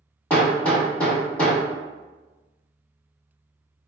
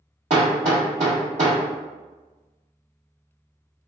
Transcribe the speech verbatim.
(no speech)